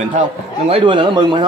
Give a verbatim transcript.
Thấy không? Nó ngoáy đuôi là nó mừng mà.